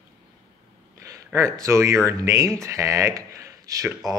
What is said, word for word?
All right, so your name tag should